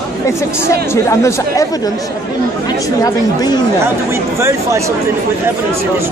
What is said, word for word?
It's accepted, and there's evidence of him actually having been there. How do we verify something with evidence?